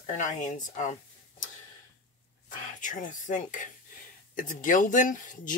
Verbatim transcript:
or not Hanes, um, I'm trying to think, it's Gildan, G